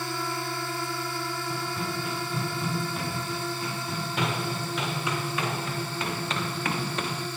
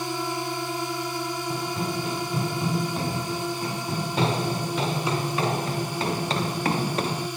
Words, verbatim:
(no speech)